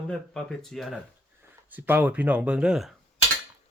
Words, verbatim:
เด้อปลาเพชรสีอันนั้นสิเป่าให้พี่น้องเบิ่งเด้อ